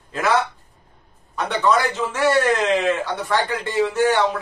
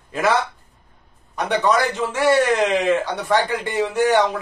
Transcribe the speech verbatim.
ஏன்னா அந்த காலேஜ் வந்து அந்த ஃபேக்கல்டி வந்து அவங்க